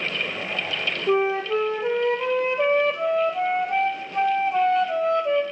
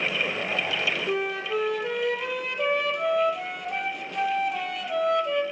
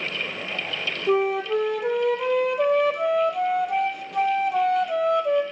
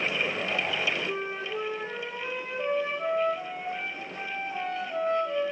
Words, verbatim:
(no speech)